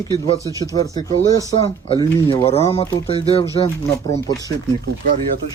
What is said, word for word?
двадцять четверті колеса, алюмінієва рама тут йде вже, на промподшипнику кар'єточка.